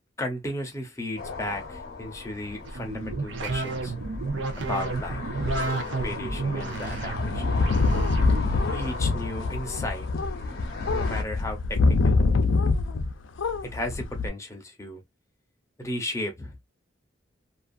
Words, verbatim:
continuously feeds back into the fundamental questions about life, radiation, and adaptation. Each new insight, no matter how technical, it has the potential to reshape